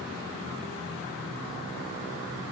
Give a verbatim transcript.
(no speech)